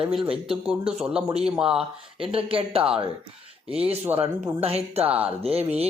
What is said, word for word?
நினைவில் வைத்துக்கொண்டு சொல்ல முடியுமா என்று கேட்டாள். ஈஸ்வரன் புன்னகைத்தார். தேவி,